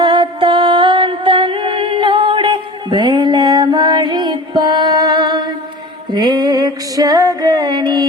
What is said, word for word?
താൻ തന്നോടെ ബലമഴിപ്പാൻ രക്ഷകനീ